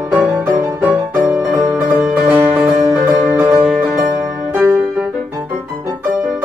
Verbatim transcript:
(no speech)